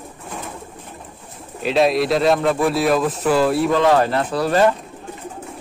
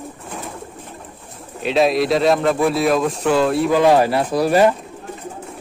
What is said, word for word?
এটা এটারে আমরা বলি অবশ্য ই বলা হয় না সজল ভাই